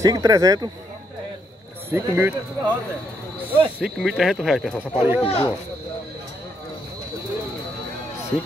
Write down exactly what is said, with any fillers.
cinco mil e trezentos. cinco mil e trezentos reais, pessoal, essa parede aqui, viu?